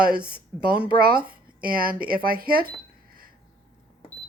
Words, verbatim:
was bone broth, and if I hit